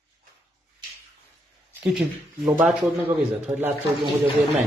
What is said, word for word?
Kicsit lobácsold meg a vizet, hogy látszódjon, hogy azért menj.